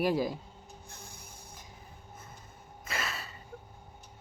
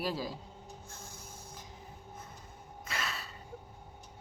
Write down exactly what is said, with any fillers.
ভেঙে যায়।